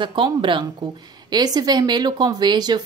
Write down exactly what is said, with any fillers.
com branco. Esse vermelho com verde eu